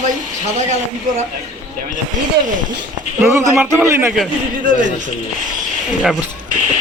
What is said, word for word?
ভাই সাদা কালো কি করা এই দেবে নতুন তো মারতে পারলি না কে